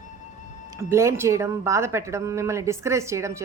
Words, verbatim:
blame చేయడం, బాధ పెట్టడం, మిమ్మల్ని డిస్కరేజ్ చేయడం